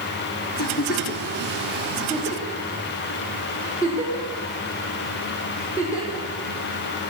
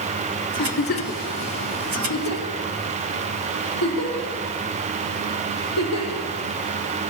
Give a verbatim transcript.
(no speech)